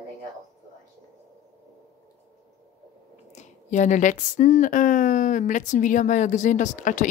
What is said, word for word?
Länge auszurechnen. Ja, in der letzten, äh, im letzten Video haben wir ja gesehen, dass Alter